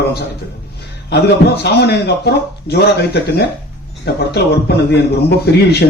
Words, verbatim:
அதுக்கப்புறம் சாமானியனுக்கு அப்புறம் ஜோரா கை தட்டுங்க. இந்த படத்துல ஒர்க் பண்ணது எனக்கு ரொம்ப பெரிய விஷயம்.